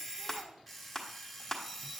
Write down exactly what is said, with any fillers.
(no speech)